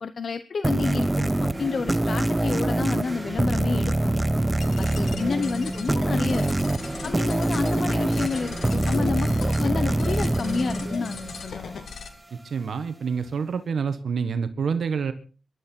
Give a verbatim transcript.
ஒருத்தங்கள எப்படி வந்து ஈர்க்கணும் அப்படின்ற ஒரு ஸ்ட்ராட்டஜியோட தான் வந்து அந்த விளம்பரமே எடுப்பாங்க. அது பின்னணி வந்து ரொம்ப நெறைய இருக்கும். அப்படிங்கும்போது அந்த மாரி விஷயங்கள் இருக்கும். நம்ம அந்த மக்களுக்கு வந்து அந்த புரிதல் கம்மியா இருக்குன்னு நான் சொல்ல வரேன். நிச்சயமா. இப்ப நீங்க சொல்றப்பயே நல்லா சொன்னீங்க. இந்த குழந்தைகள்